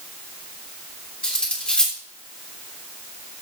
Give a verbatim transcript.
(no speech)